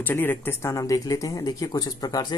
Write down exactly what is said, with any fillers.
चलिए रिक्त स्थान हम देख लेते हैं। देखिए कुछ इस प्रकार से